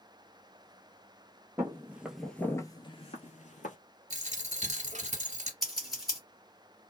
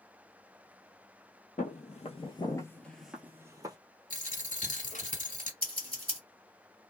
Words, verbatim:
(no speech)